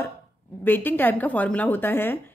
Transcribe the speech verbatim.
waiting time का formula होता है